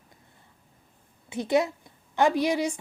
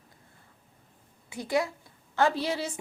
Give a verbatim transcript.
ठीक है। अब ये रिस्क